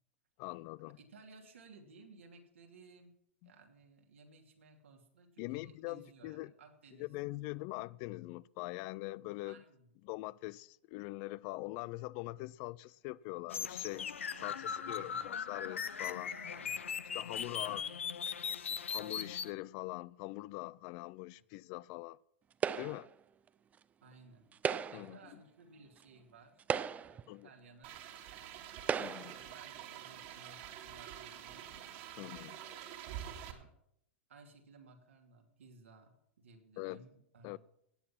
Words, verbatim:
Anladım. İtalya şöyle diyeyim, yemekleri yani yeme içme konusunda çok Yemeği iyi birazcık bize, geziyor. bize Akdeniz. benziyor değil mi? Akdeniz mutfağı. Yani böyle Aynen. domates ürünleri falan. Onlar mesela domates salçası yapıyorlarmış. Şey, salçası diyorum, konservesi falan. İşte hamur ağa, hamur işleri falan. Hamur da hani hamur işi, pizza falan. Değil mi? Aynen. Hı hı. Hatta ünlü bir şey var. Hı hı. İtalya'nın Hı hı. e, yemeklerinde kullandıkları Hı hı. aynı şekilde makarna, pizza Evet. diyebilirim. Evet.